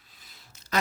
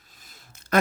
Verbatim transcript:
(no speech)